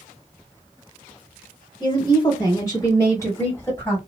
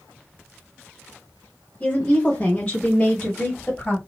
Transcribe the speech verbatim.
He is an evil thing and should be made to reap the crop.